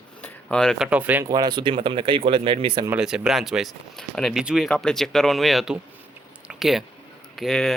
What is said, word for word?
Cut off રેન્કવાળા સુધીમાં તમને કઈ કોલેજમાં એડમિશન મળે છે બ્રાન્ચ વાઇઝ. અને બીજું એક આપણે ચેક કરવાનું એ હતું કે કે